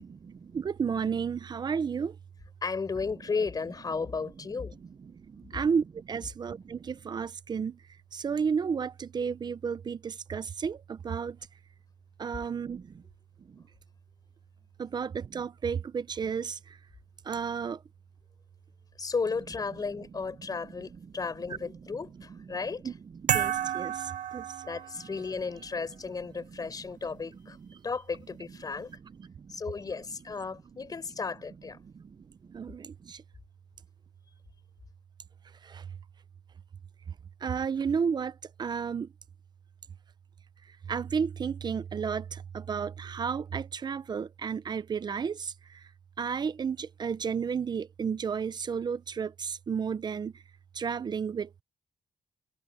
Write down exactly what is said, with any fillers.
Good morning. How are you? I'm doing great, and how about you? I'm good as well. Thank you for asking. So, you know what? Today we will be discussing about um about a topic which is uh Solo traveling or travel traveling with group, right? yes, yes, it is. That's really an interesting and refreshing topic topic to be frank. So yes, uh, you can start it. Yeah. All right. Sure. Uh, you know what? Um, I've been thinking a lot about how I travel, and I realize I enj- uh, genuinely enjoy solo trips more than traveling with